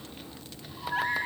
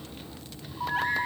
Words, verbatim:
(no speech)